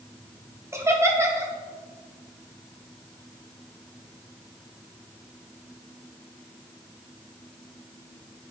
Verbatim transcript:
(no speech)